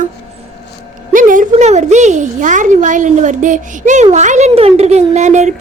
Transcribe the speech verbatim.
நெருப்புலாம் வருது. யார் வாயிலேருந்து வருது? வாயிலேருந்து வந்துருக்குங்களா நெருப்பு?